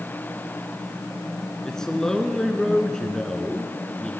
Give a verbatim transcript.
It's a lonely road, you know.